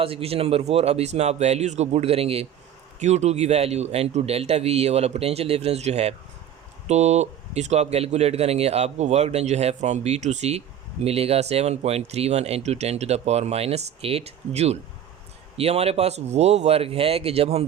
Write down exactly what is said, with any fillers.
Equation number four. अब इसमें आप वैल्यूज़ को पुट करेंगे, क्यू टू की value N to delta we, ये वाला पोटेंशियल डिफरेंस जो है, तो इसको आप कैलकुलेट करेंगे, आपको वर्क डन जो है फ्रॉम बी टू सी मिलेगा seven point three one into ten to the power minus eight joule. ये हमारे पास वो वर्क है कि जब हम